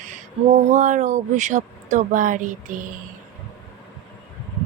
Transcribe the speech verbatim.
মহুয়ার অভিশপ্ত বাড়িতে।